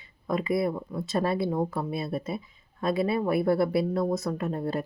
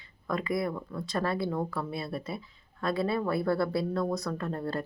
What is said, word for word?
ಅವ್ರಿಗೆ ಚೆನ್ನಾಗಿ ನೋವು ಕಮ್ಮಿ ಆಗುತ್ತೆ. ಹಾಗೆಯೇ ಇವಾಗ ಬೆನ್ನು ನೋವು, ಸೊಂಟ ನೋವಿರುತ್ತೆ